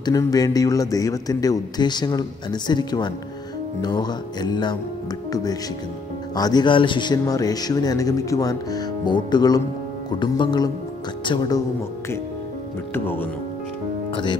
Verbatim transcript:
ത്തിനും വേണ്ടിയുള്ള ദൈവത്തിൻ്റെ ഉദ്ദേശങ്ങൾ അനുസരിക്കുവാൻ നോഹ എല്ലാം വിട്ടുപേക്ഷിക്കുന്നു. ആദ്യകാല ശിഷ്യന്മാർ യേശുവിനെ അനുഗമിക്കുവാൻ ബോട്ടുകളും കുടുംബങ്ങളും കച്ചവടവും ഒക്കെ വിട്ടുപോകുന്നു. അതേ